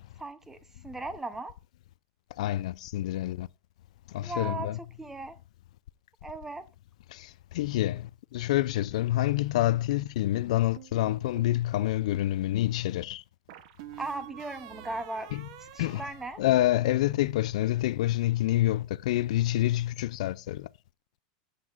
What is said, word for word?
Sanki Cinderella mı? Aynen Cinderella. Aferin Ya be. çok iyi. Evet. Peki şöyle bir şey sorayım. Hangi tatil filmi Donald Trump'ın bir cameo görünümünü içerir? Aa biliyorum bunu galiba. Şıklar ne? Ee, Evde tek başına, evde tek başına iki New York'ta kayıp, Richie Rich, Küçük Serseriler.